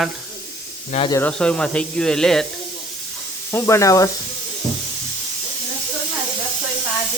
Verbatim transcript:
ને આજે રસોઈમાં થઈ ગયું એ લેટ. શું બનાવસ?